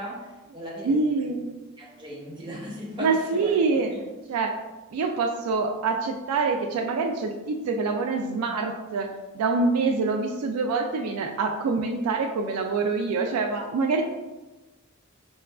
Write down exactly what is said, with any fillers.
Nella vita di tutti Sì. gli agenti della Ma situazione. sì, cioè io posso accettare che cioè magari c'è il tizio che lavora in smart da un mese, l'ho visto due volte, viene a commentare come lavoro io, cioè ma magari